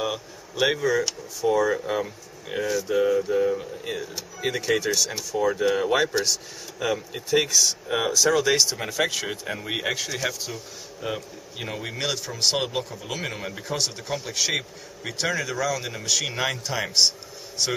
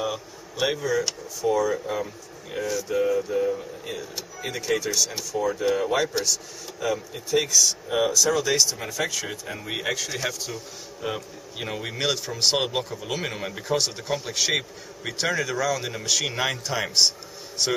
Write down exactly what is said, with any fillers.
uh, lever for um, uh, the, the indicators and for the wipers, um, it takes uh, several days to manufacture it, and we actually have to, uh, you know, we mill it from a solid block of aluminum, and because of the complex shape, we turn it around in the machine nine times.